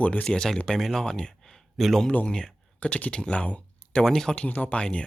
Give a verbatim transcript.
ปวดหรือเสียใจหรือไปไม่รอดเนี่ยหรือล้มลงเนี่ยก็จะคิดถึงเราแต่วันที่เขาทิ้งเราไปเนี่ย